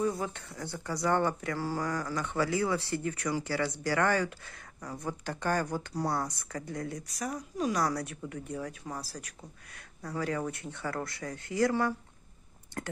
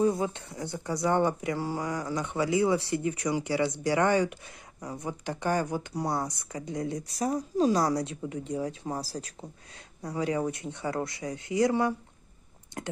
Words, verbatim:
Вот заказала, прям нахвалила, все девчонки разбирают. Вот такая вот маска для лица. Ну, на ночь буду делать масочку. Говоря, очень хорошая фирма.